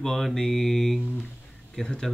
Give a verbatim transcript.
morning, कैसा चल